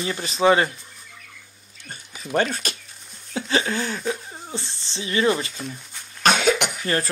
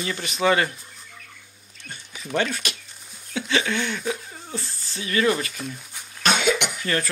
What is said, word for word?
Мне прислали варежки с веревочками.